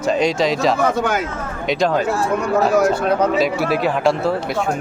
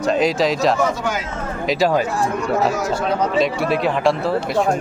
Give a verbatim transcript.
আচ্ছা, এইটা এটা এটা হয়। আচ্ছা, এটা একটু দেখি হাঁটান তো, বেশ সুন্দর।